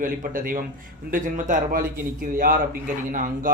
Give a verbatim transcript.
வழிபட்ட தெய்வம் இந்த ஜென்மத்தை அரபாலிக்கு நிற்கிறது யார் அப்படின்னு கேட்டிங்கன்னா அங்கா